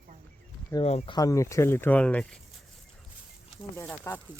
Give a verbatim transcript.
એમાં ખાંડની થેલી ઢોળ નાખી. ઊંડેડા કાપી